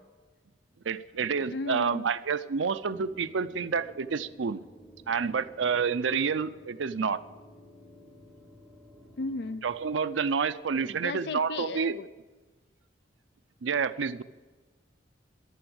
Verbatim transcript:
It it is. Um, I guess most of the people think that it is school, and but uh, in the real, it is not. Mm-hmm. Talking about the noise pollution, it is Just if not we, only. Yeah, yeah, please go.